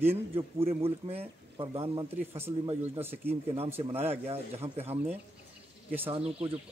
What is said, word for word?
दिन जो पूरे मुल्क में प्रधानमंत्री फसल बीमा योजना स्कीम के नाम से मनाया गया, जहां पे हमने किसानों को जो